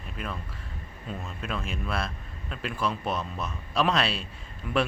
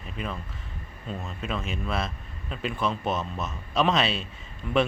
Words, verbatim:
ให้พี่น้องโอ้พี่น้องเห็นว่ามันเป็นของปลอมบ่เอามาให้เบิ่ง